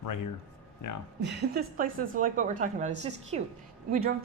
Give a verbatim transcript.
Right here, yeah. This place is like what we're talking about. It's just cute. We drove